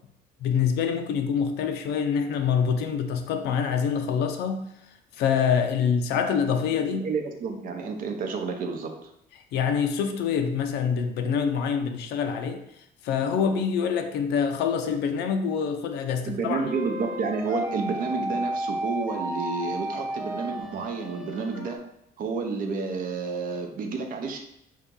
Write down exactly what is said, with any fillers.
بالنسبة لي ممكن يكون مختلف شوية، إن إحنا مربوطين بتاسكات معينة عايزين نخلصها، فالساعات الإضافية دي. ايه اصلا يعني انت انت شغلك ايه بالظبط؟ يعني سوفت وير مثلا، برنامج معين بتشتغل عليه، فهو بيجي يقول لك أنت خلص البرنامج وخد أجازتك البرنامج ايه طبعا. بالظبط؟ يعني هو البرنامج ده نفسه هو اللي بتحط برنامج معين، والبرنامج ده هو اللي بيجي لك عليه